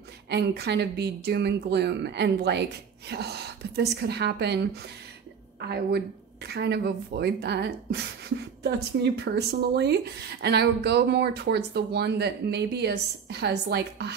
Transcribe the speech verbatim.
and kind of be doom and gloom and like, oh, but this could happen, I would kind of avoid that. That's me personally. And I would go more towards the one that maybe is, has like a